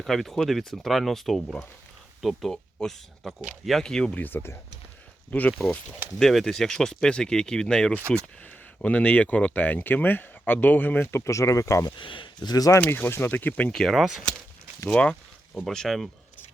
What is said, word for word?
яка відходить від центрального стовбура. Тобто ось тако. Як її обрізати? Дуже просто. Дивитесь, якщо списики, які від неї ростуть, вони не є коротенькими, а довгими, тобто жировиками. Зрізаємо їх ось на такі пеньки. Раз, два, обращаємо